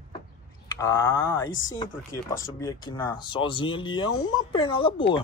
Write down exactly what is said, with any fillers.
Ah, aí sim, porque pra subir aqui na sozinha ali é uma pernada boa.